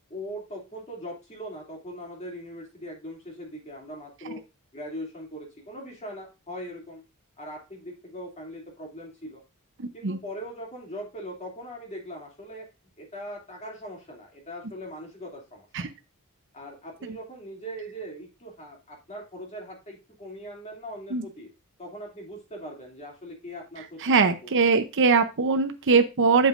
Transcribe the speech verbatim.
ওর তখন তো জব ছিল না। তখন আমাদের ইউনিভার্সিটি একদম শেষের দিকে। আমরা মাত্র হ্যাঁ। গ্র্যাজুয়েশন করেছি। কোন বিষয় না। হয় এরকম। আর আর্থিক দিক থেকেও ফ্যামিলিতে প্রবলেম ছিল। কিন্তু জি। পরেও যখন জব পেল তখনও আমি দেখলাম আসলে এটা টাকার সমস্যা না। এটা আসলে মানসিকতার সমস্যা। আর আপনি যখন নিজে এই যে একটু হা আপনার খরচের হাতটা একটু কমিয়ে আনবেন না অন্যের হুম। প্রতি, তখন আপনি বুঝতে পারবেন যে আসলে কে আপনার সত্যি হ্যাঁ, কে, করছে। কে আপন, কে পর